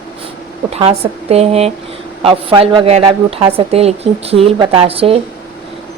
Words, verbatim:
उठा सकते हैं और फल वगैरह भी उठा सकते हैं, लेकिन खील बताशे